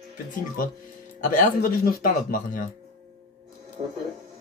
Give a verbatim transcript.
Benzin gespart. Aber erstens würde ich nur Standard machen hier. Okay.